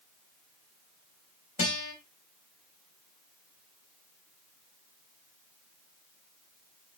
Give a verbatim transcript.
(no speech)